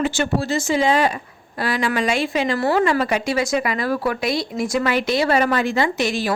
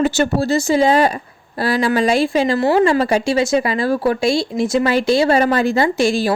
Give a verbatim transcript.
முடிச்ச புதுசில் நம்ம லைஃப் என்னமோ நம்ம கட்டி வச்ச கனவு கோட்டை நிஜமாயிட்டே வர மாதிரி தான் தெரியும்.